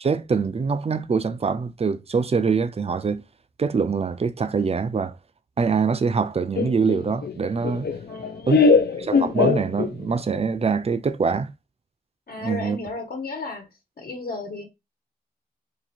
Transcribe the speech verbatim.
xét từng cái ngóc ngách của sản phẩm từ số series á, thì họ sẽ kết luận là cái thật hay giả, và a i nó sẽ học từ những cái dữ liệu đó để nó ứng dụng cái sản phẩm mới này, nó nó sẽ ra cái kết quả. À, rồi em hiểu Ừ. rồi, có nghĩa là user thì